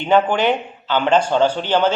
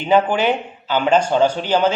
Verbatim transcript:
না করে আমরা সরাসরি আমাদের